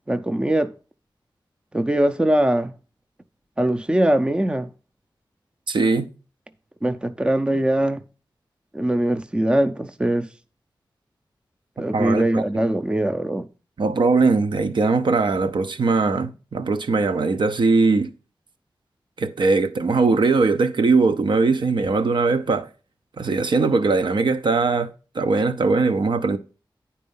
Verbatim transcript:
la comida. Tengo que llevársela a, a Lucía, a mi hija. Sí. Me está esperando allá en la universidad, entonces tengo Ah, que ir vale, a llevar la comida, bro. no problem. De ahí quedamos para la próxima, la próxima llamadita así que esté, que estemos aburridos. Yo te escribo, tú me avisas y me llamas de una vez para seguir haciendo porque la dinámica está, está buena, está buena y vamos a aprender.